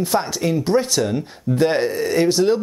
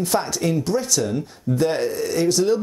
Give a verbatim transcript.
In fact, in Britain, there, it was a little